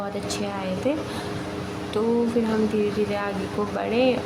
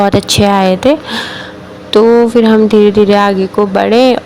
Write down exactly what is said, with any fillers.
बहुत अच्छे आए थे। तो फिर हम धीरे धीरे आगे को बढ़े